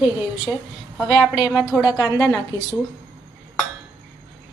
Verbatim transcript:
થઈ ગયું છે. હવે આપણે એમાં થોડા કાંદા નાખીશું.